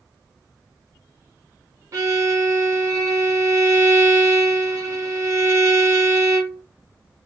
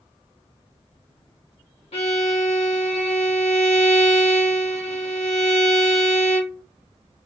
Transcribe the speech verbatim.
(no speech)